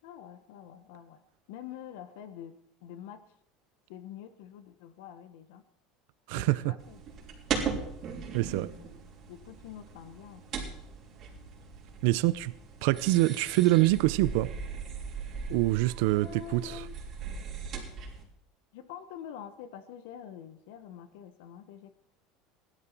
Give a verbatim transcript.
Ça va, ça va, ça va. Même l'affaire de, de match, c'est mieux toujours de se voir avec des gens. Oui, c'est vrai. C'est toute une autre ambiance. Mais sinon, tu pratiques, tu fais de la musique aussi ou pas? Ou juste euh, t'écoutes? Je compte me lancer parce que j'ai remarqué récemment que j'ai